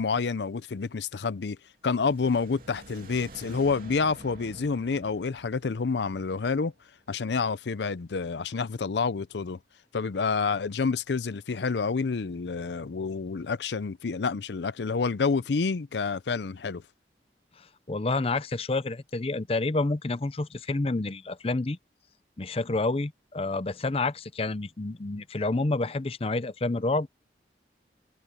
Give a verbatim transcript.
معين موجود في البيت مستخبي، كان قبره موجود تحت البيت، اللي هو بيعرف هو بيأذيهم ليه او ايه الحاجات اللي هم عملوها له عشان يعرف يبعد، عشان يعرف يطلعه ويطرده. فبيبقى الجامب سكيلز اللي فيه حلو قوي، والاكشن فيه، لا مش الاكشن، اللي هو الجو فيه فعلا حلو. والله انا عكسك شويه في الحته دي. انت تقريبا ممكن اكون شفت فيلم من الافلام دي، مش فاكره قوي. آه بس انا عكسك يعني، مش في العموم ما بحبش نوعيه افلام الرعب.